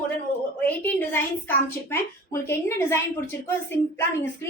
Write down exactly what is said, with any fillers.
ஒரு eighteen designs காமிச்சிருப்பேன். உங்களுக்கு என்ன டிசைன் பிடிச்சிருக்கோ சிம்பிளா நீங்க ஸ்கிரீன்